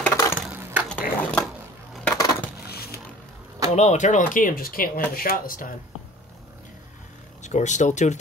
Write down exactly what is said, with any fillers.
Oh no, Eternal Hakeem just can't land a shot this time. Score still two to